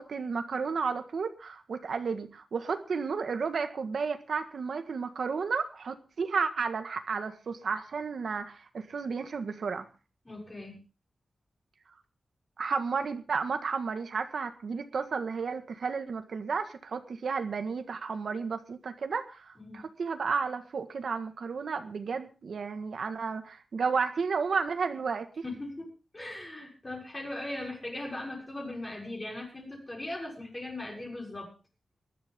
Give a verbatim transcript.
المكرونه على طول وتقلبي، وحطي الربع كوبايه بتاعه الميه المكرونه حطيها على الح... على الصوص عشان الصوص بينشف بسرعه. اوكي. حمري بقى، ما تحمريش، عارفه هتجيبي الطاسه اللي هي التيفال اللي ما بتلزقش، تحطي فيها البانيه تحمريه بسيطه كده، تحطيها بقى على فوق كده على المكرونه. بجد يعني انا جوعتيني، اقوم اعملها دلوقتي. طب حلو قوي، انا محتاجاها بقى مكتوبة بالمقادير، يعني انا فهمت الطريقة بس محتاجة المقادير بالظبط.